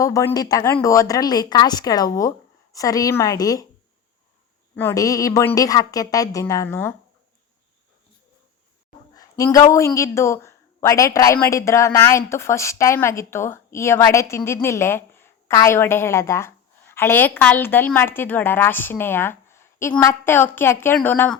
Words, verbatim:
ಬಂಡಿ ತಗೊಂಡು ಅದರಲ್ಲಿ ಕಾಸು ಕೇಳವು ಸರಿ ಮಾಡಿ ನೋಡಿ ಈ ಬಂಡಿಗೆ ಹಾಕ್ಯತಾ ಇದ್ದೀನಿ ನಾನು. ನಿಂಗವು ಹಿಂಗಿದ್ದು ವಡೆ ಟ್ರೈ ಮಾಡಿದ್ರ ನಾ ಅಂತೂ ಫಸ್ಟ್ ಟೈಮ್ ಆಗಿತ್ತು ಈ ವಡೆ ತಿಂದಿದ್ನಿಲ್ಲೇ ಕಾಯಿ ವಡೆ ಹೇಳದ. ಹಳೇ ಕಾಲದಲ್ಲಿ ಮಾಡ್ತಿದ್ವಡ ರಾಶಿನೆಯ ಈಗ ಮತ್ತೆ ಅಕ್ಕಿ ಹಾಕ್ಕೊಂಡು ನಾವು